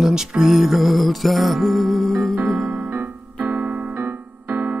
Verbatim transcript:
Spiegel der Hut.